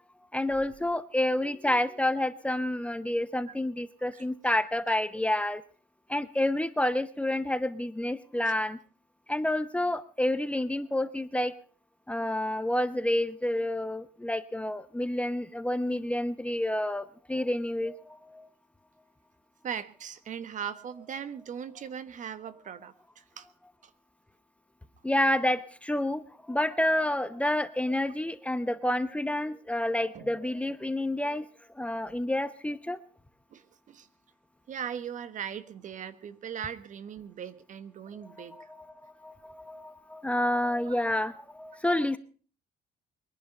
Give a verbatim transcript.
And also every chai stall had some uh, di- something discussing startup ideas, and every college student has a business plan, and also every LinkedIn post is like uh, was raised uh, like uh, million one million pre uh, pre revenues. Facts, and half of them don't even have a product. Yeah, that's true. But uh, the energy and the confidence, uh, like the belief in India is uh, India's future. Yeah, you are right there. People are dreaming big and doing big. Uh, yeah. So listen.